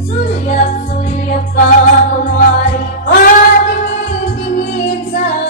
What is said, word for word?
Sulyap-sulyap ka kunwari,